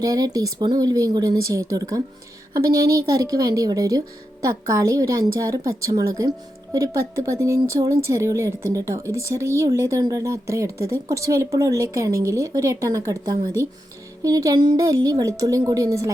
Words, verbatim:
ഒരര teaspoon ഉലുവയും കൂടി ഒന്ന് ചേർത്ത് കൊടുക്കാം. അപ്പോൾ ഞാൻ ഈ കറിക്ക് വേണ്ടി ഇവിടെ ഒരു തക്കാളി, ഒരു അഞ്ചാറ് പച്ചമുളക്, ഒരു പത്ത് പതിനഞ്ചോളം ചെറിയ ഉള്ളി എടുത്തിട്ടുണ്ട് കേട്ടോ. ഇത് ചെറിയ ഉള്ളി കൊണ്ടാണ് അത്രയും എടുത്തത്. കുറച്ച് വലിപ്പമുള്ള ഉള്ളിയൊക്കെ ആണെങ്കിൽ ഒരു എട്ടെണ്ണൊക്കെ എടുത്താൽ മതി. ഇനി രണ്ട് അല്ലി വെളുത്തുള്ളിയും കൂടി ഒന്ന്